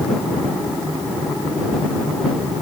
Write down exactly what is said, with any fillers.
(no speech)